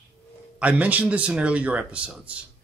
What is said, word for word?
I mentioned this in earlier episodes.